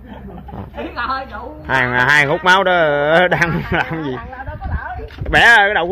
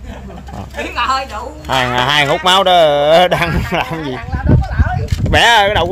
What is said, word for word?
hai hai hút máu đó đang làm gì bẻ cái đầu